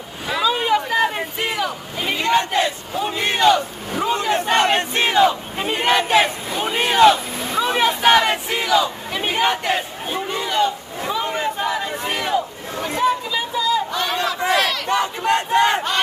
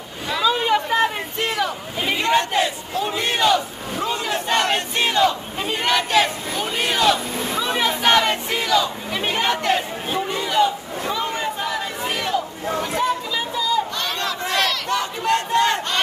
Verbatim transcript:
Rubio está vencido. Inmigrantes unidos. Rubio está vencido. Inmigrantes unidos. Rubio está vencido. Inmigrantes unidos. Rubio está vencido. Documented. Documented.